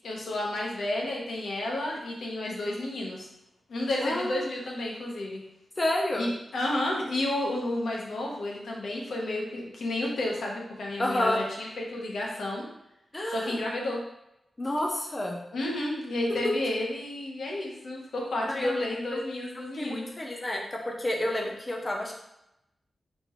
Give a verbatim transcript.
Eu sou a mais velha e tem ela e tem mais dois meninos. Um deles é de dois mil também, inclusive. Sério? E, uh-huh, e o, o mais novo, ele também foi meio que, que nem o teu, sabe? Porque a minha uh-huh. mãe já tinha feito ligação, só que engravidou. Nossa! Uhum. E aí teve ele e é isso. Ficou quatro e eu lembro dois meninos. Eu fiquei muito feliz na época, porque eu lembro que eu tava